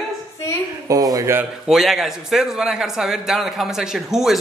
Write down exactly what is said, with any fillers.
Sí. Oh my god. Well, yeah, guys, ustedes nos van a dejar saber down in the comment section who is